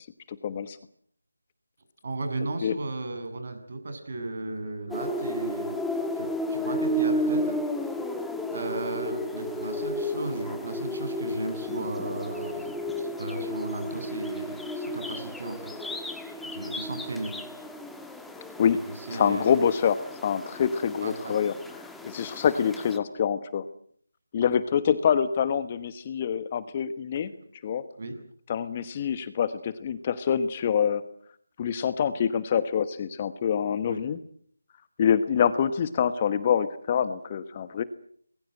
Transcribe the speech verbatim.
C'est plutôt pas mal ça. En revenant okay. sur euh, Ronaldo, parce que là, c'est euh, la seule chose, la seule chose que j'ai eu sur, euh, sur Ronaldo, c'est s'entraîner. Oui, c'est un gros bosseur, c'est un très très gros travailleur. Et c'est sur ça qu'il est très inspirant, tu vois. Il avait peut-être pas le talent de Messi euh, un peu inné, tu vois. Oui. Le talent de Messi, je sais pas, c'est peut-être une personne sur euh, tous les cent ans qui est comme ça, tu vois. C'est, c'est un peu un ovni. Il est, il est un peu autiste hein, sur les bords, et cetera. Donc euh, c'est un vrai.